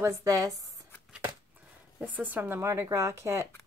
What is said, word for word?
was this. This is from the Mardi Gras kit.